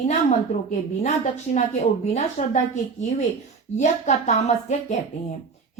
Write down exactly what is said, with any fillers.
बिना मंत्रों के, बिना दक्षिणा के और बिना श्रद्धा के किए हुए यज्ञ का तामस्य कहते हैं।